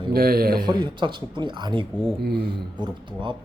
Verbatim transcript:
네, 네. 허리 협착증뿐이 아니고 음. 무릎도 아프고